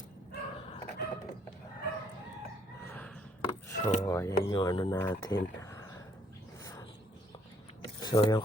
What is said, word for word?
So, ayan yung ano natin. So, yung